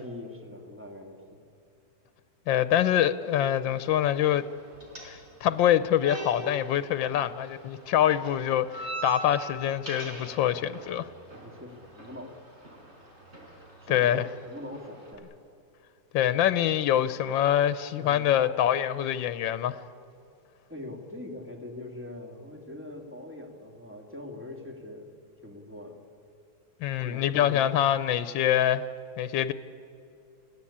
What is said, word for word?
意义是很大问题。呃，但是呃，怎么说呢，就它不会特别好，但也不会特别烂吧，就你挑一部就打发时间，觉得是不错的选择。对。对，那你有什么喜欢的导演或者演员吗？哎呦，这个还真就是，我觉得导演的话，姜文确实挺不错的。嗯，你比较喜欢他哪些哪些电